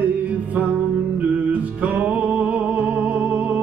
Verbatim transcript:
Founder's Call.